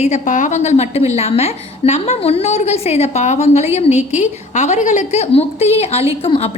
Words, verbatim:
செய்த பாவங்கள் மட்டும் இல்லாமல் நம்ம முன்னோர்கள் செய்த பாவங்களையும் நீக்கி அவர்களுக்கு முக்தியை அளிக்கும்.